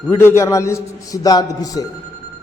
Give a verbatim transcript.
Video journalist Siddharth Bhise.